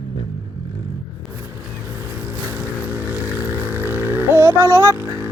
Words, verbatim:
โอ้เบาลงครับ